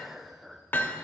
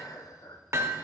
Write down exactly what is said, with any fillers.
(no speech)